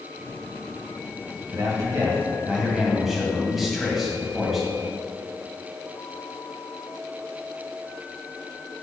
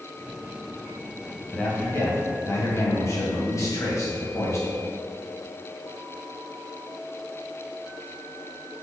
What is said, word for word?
But after death, neither animal showed the least trace of the poison.